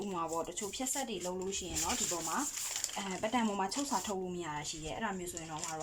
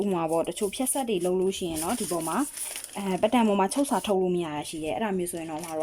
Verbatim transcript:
ဥမာပေါ့တချို့ဖြက်ဆက်တွေလုံးလို့ရှိရင်เนาะဒီပေါ်မှာအဲပတ်တန်ပေါ်မှာချုပ်စာထုတ်လို့မရတာရှိရဲ့အဲ့ဒါမျိုးဆိုရင်တော့